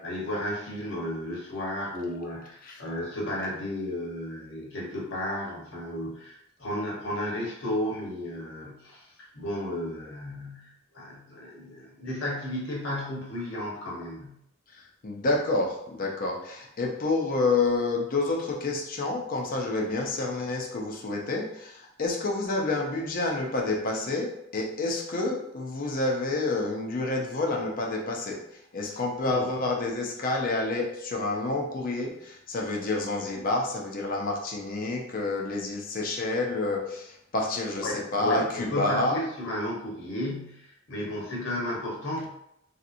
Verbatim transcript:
aller voir un film euh, le soir ou euh, se balader euh, quelque part, enfin euh, prendre, prendre un resto, mais euh, bon, euh, des activités pas trop bruyantes quand même. D'accord, d'accord. Et pour euh, deux autres questions, comme ça je vais bien cerner ce que vous souhaitez. Est-ce que vous avez un budget à ne pas dépasser et est-ce que vous avez euh, une durée de vol à ne pas dépasser? Est-ce qu'on peut avoir des escales et aller sur un long courrier? Ça veut dire Zanzibar, ça veut dire la Martinique, euh, les îles Seychelles, euh, partir, je Ouais, sais pas, à ouais, on peut partir Cuba. sur un long courrier, mais bon, c'est quand même important